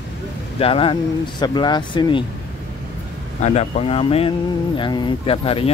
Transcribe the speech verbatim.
jalan sebelah sini ada pengamen yang tiap harinya